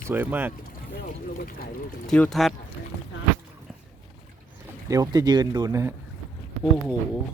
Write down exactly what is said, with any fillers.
สวยมากทิวทัศน์เดี๋ยวผมจะยืนดูนะฮะโอ้โห